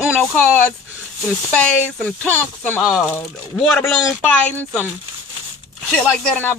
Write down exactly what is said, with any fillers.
Uno cards, some spades, some tunk, some uh water balloon fighting, some shit like that, and I